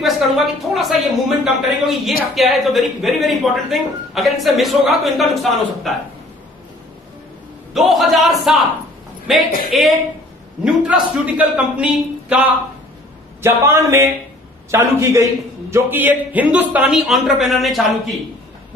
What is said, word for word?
Request करूंगा कि थोड़ा सा ये मूवमेंट कम करें, क्योंकि ये क्या है तो very very very important thing, अगर इनसे मिस होगा तो इनका नुकसान हो सकता है। दो हज़ार सात में एक न्यूट्रास्यूटिकल कंपनी का जापान में चालू की गई, जो कि एक हिंदुस्तानी एंटरप्रेन्योर ने चालू की।